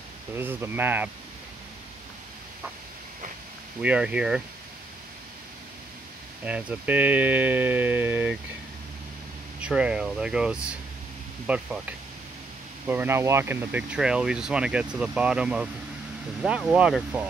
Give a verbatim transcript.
So this is the map. We are here. And it's a big trail that goes buttfuck. But we're not walking the big trail. We just want to get to the bottom of that waterfall.